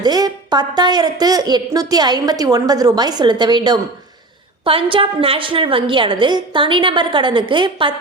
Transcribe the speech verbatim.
அது பத்தாயிரத்து எட்நூற்றி ஐம்பத்தி ஒன்பது ரூபாய் செலுத்த வேண்டும். பஞ்சாப் நேஷனல் வங்கியானது தனிநபர் கடனுக்கு பத்து